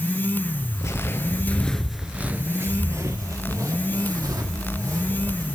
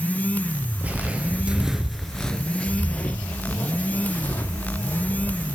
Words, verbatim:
(no speech)